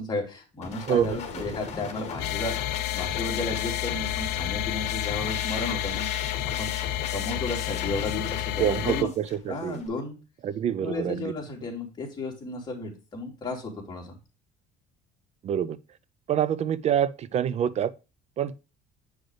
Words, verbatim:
माणूस काय झालं एखाद्या टायमाला भाषेला भाषेबद्दल ॲडजस्ट करून पण खाण्यापिण्याची ज्यावेळेस स्मरण होतं ना आपण कमवतो कशासाठी एवढा दिवसासाठी हां दोन अगदी बरोबर जेवणासाठी आणि मग तेच व्यवस्थित नसेल भेटत तर मग त्रास होतो थोडासा. बरोबर. पण आता तुम्ही त्या ठिकाणी होतात. पण